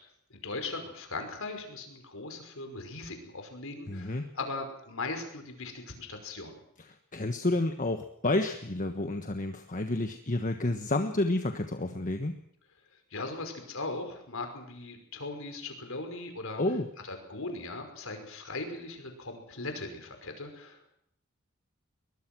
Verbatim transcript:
In Deutschland und Frankreich müssen große Firmen Risiken offenlegen, Mhm. aber meist nur die wichtigsten Stationen. Kennst du denn auch Beispiele, wo Unternehmen freiwillig ihre gesamte Lieferkette offenlegen? Ja, sowas gibt's auch. Marken wie Tony's Chocolonely oder Oh, Patagonia zeigen freiwillig ihre komplette Lieferkette.